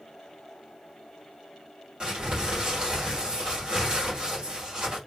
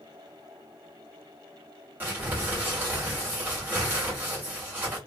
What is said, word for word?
(no speech)